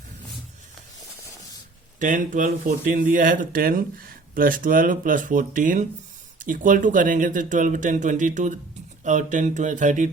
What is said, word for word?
ten twelve fourteen दिया है तो ten plus twelve plus fourteen equal to करेंगे तो ट्वेल्व टेन ट्वेंटी टू और टेन थर्टी